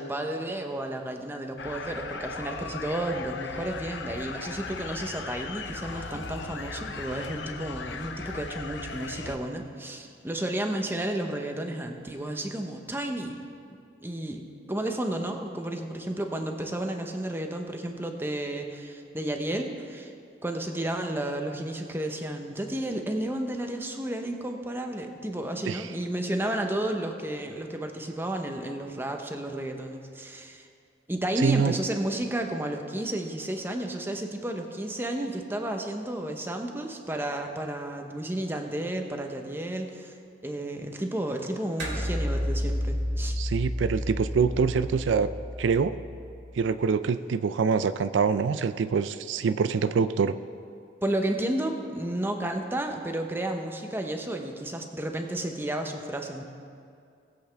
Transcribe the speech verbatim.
padre o a la gallina de los huevos de oro, porque al final casi todos los mejores vienen de ahí. No sé si tú conoces a Tiny, quizás no es tan tan famoso, pero es un tipo, es un tipo que ha hecho mucho música buena. Lo solían mencionar en los reggaetones antiguos, así como Tiny. Y como de fondo, ¿no? Como por ejemplo cuando empezaba una canción de reggaetón, por ejemplo de, de Yadiel, cuando se tiraban la, los inicios que decían Yadiel, el león del área sur, era incomparable, tipo así, ¿no? Y mencionaban a todos los que, los que participaban en, en los raps, en los reggaetones. Y Tiny sí, empezó no. a hacer música como a los quince, dieciséis años, o sea, ese tipo de los quince años ya estaba haciendo samples para, para Wisin y Yandel, para Yadiel. Eh, el tipo, el tipo un genio desde siempre. Sí, pero el tipo es productor, ¿cierto? O sea, creo y recuerdo que el tipo jamás ha cantado, ¿no? O sea, el tipo es cien por ciento productor. Por lo que entiendo, no canta, pero crea música y eso, y quizás de repente se tiraba sus frases.